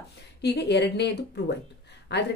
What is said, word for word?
ಈಗ ಎರಡನೇದು ಪ್ರೂವ್ ಆಯ್ತು. ಆದ್ರೆ